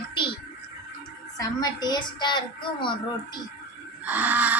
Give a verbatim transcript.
ரொட்டி செம்ம டேஸ்ட்டாக இருக்கும் ரொட்டி.